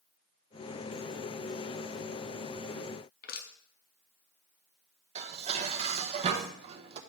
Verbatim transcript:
(no speech)